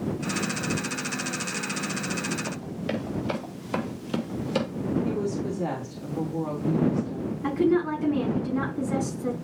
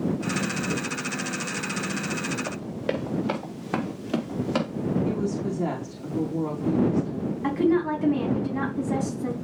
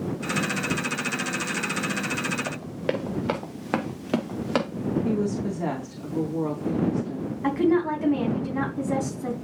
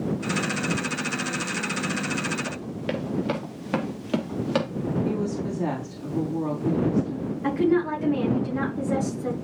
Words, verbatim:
He was possessed of a worldly wisdom. I could not like a man who did not possess such